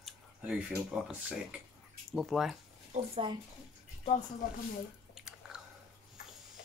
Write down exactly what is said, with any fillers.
I do feel proper sick. Lovely. Lovely. Don't forget to me.